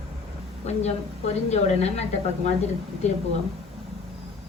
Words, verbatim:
கொஞ்சம் பொரிஞ்ச உடனே மற்ற பக்கமாக திரு திருப்புவோம்.